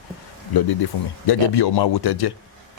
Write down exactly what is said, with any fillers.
Lord did for me. Get be your ma woteje.